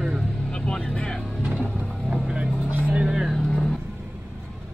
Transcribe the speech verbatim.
Up on your neck. Okay, stay there.